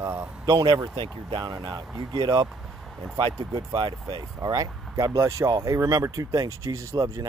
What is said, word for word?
Uh, don't ever think you're down and out. You get up and fight the good fight of faith. All right? God bless y'all. Hey, remember two things. Jesus loves you now.